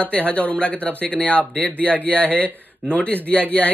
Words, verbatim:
हज और उम्रा की तरफ से एक नया अपडेट दिया गया है, नोटिस दिया गया है